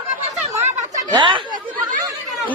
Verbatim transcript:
হ্যাঁ